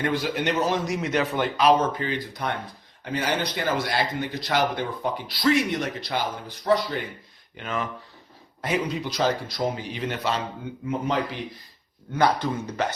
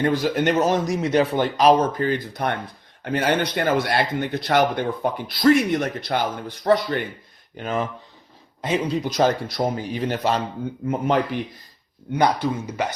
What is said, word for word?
And it was, and they would only leave me there for like hour periods of times. I mean, I understand I was acting like a child, but they were fucking treating me like a child, and it was frustrating, you know? I hate when people try to control me, even if I m- might be not doing the best.